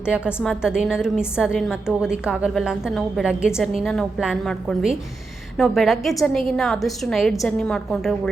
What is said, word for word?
ಮತ್ತು ಅಕಸ್ಮಾತ್ ಅದೇನಾದರೂ ಮಿಸ್ ಆದರೆ ಮತ್ತೆ ಹೋಗೋದಕ್ಕೆ ಆಗಲ್ವಲ್ಲ ಅಂತ ನಾವು ಬೆಳಗ್ಗೆ ಜರ್ನಿನ ನಾವು ಪ್ಲ್ಯಾನ್ ಮಾಡ್ಕೊಂಡ್ವಿ. ನಾವು ಬೆಳಗ್ಗೆ ಜರ್ನಿಗಿನ್ನ ಆದಷ್ಟು ನೈಟ್ ಜರ್ನಿ ಮಾಡಿಕೊಂಡ್ರೆ